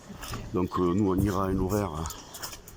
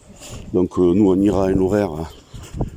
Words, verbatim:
Donc euh, nous on ira à un horaire